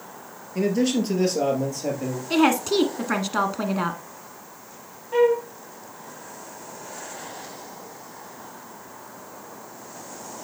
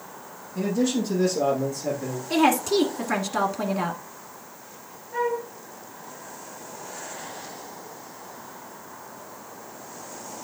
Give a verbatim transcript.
In addition to this, oddments have been... It has teeth, the French doll pointed out.